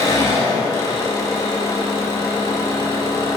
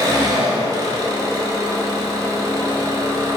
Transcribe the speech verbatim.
(no speech)